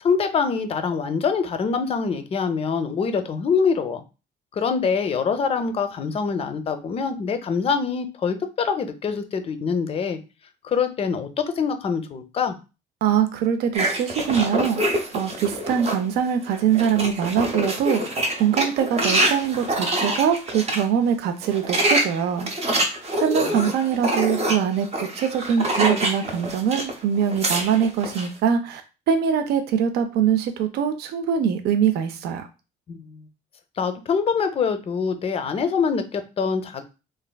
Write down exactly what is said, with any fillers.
상대방이 나랑 완전히 다른 감상을 얘기하면 오히려 더 흥미로워. 그런데 여러 사람과 감성을 나누다 보면 내 감상이 덜 특별하게 느껴질 때도 있는데, 그럴 땐 어떻게 생각하면 좋을까? 아, 그럴 때도 있으시군요. 어, 비슷한 감상을 가진 사람이 많아 보여도 공감대가 넓다는 것 자체가 그 경험의 가치를 높여줘요. 하나 감상이라도 그 안에 구체적인 기억이나 감정은 분명히 나만의 것이니까 세밀하게 들여다보는 시도도 충분히 의미가 있어요. 음, 나도 평범해 보여도 내 안에서만 느꼈던 자,